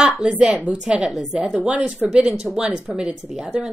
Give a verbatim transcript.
lezeh muteret lezeh. The one who's forbidden to one is permitted to the other.